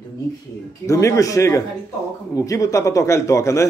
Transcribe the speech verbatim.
Domingo chega. Domingo chega. Tocar, ele toca, o que botar pra tocar, ele toca, né?